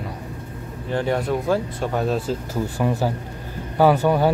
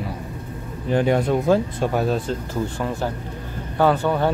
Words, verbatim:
六点二十五分，所拍摄是土松山，刚好松山。